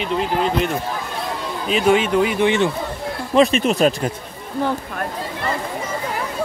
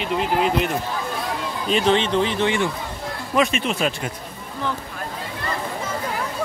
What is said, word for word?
Idu, idu, idu, idu. Idu, idu, idu, idu. Možeš ti tu sačekati? Mogu, hajde.